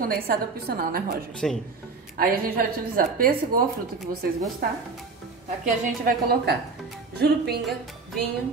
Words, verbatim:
Condensado opcional, né, Roger? Sim. Aí a gente vai utilizar pêssego ou a fruta que vocês gostarem. Aqui a gente vai colocar jurupinga, vinho,